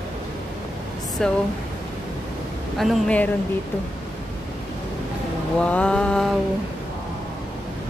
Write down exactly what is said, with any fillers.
So, anong meron dito? Wow!